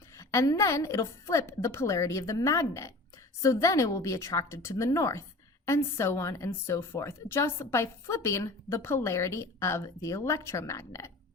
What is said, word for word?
And then it'll flip the polarity of the magnet. So then it will be attracted to the north, and so on and so forth, just by flipping the polarity of the electromagnet.